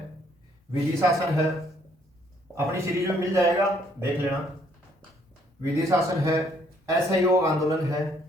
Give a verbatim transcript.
विधि शासन है, अपनी सीरीज में मिल जाएगा, देख लेना। विधि शासन है, असहयोग आंदोलन है,